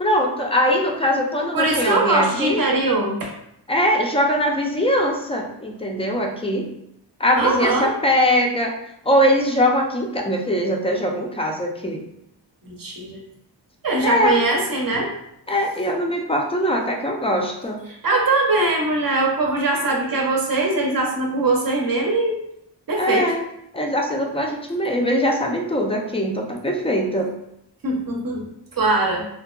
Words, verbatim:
Pronto. Aí, no caso, quando Por não isso tem que eu alguém gosto de aqui, interior. é, joga na vizinhança, entendeu? Aqui. A vizinhança Aham. pega. Ou eles jogam aqui em casa. Meu filho, eles até jogam em casa aqui. Mentira. Eles já conhecem, né? É, e eu não me importo não, até que eu gosto. Eu também, mulher. O povo já sabe que é vocês, eles assinam por vocês mesmo e... Perfeito. É, eles assinam pra gente mesmo, eles já sabem tudo aqui, então tá perfeito. Claro.